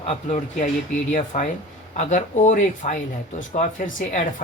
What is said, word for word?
Upload किया ये PDF file. अगर और एक फ़ाइल है तो उसको आप फिर से ऐड